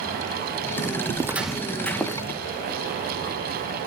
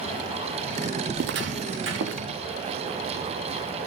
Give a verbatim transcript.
(no speech)